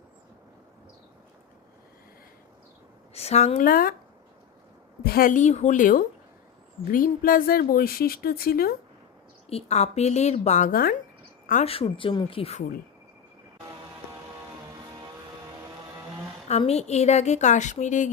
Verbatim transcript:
Sangla valley হলেও green প্লাজার বৈশিষ্ট্য ছিল এই আপেলের বাগান আর সূর্যমুখী ফুল। আমি এর আগে কাশ্মীরে